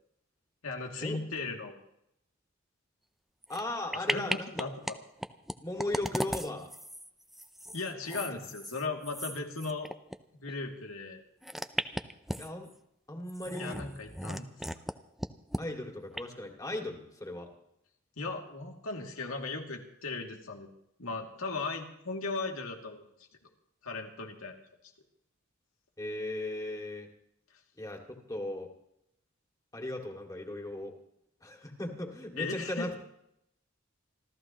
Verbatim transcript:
え、あの、ついてるの。ああ、あれだ、なんだ。桃色クローバー。いや、違うんですよ。それはまた別のグループで。いや、あんまり。いや、なんかいた。アイドルとか詳しくない。アイドルそれは。いや、わかんないですけど、なんかよくテレビ出てたんで。まあ、多分アイ本業はアイドルだったと思うんですけど、タレントみたいな感じで。えー、いや、ちょっと、ありがとう、なんかいろいろ。めちゃくちゃな、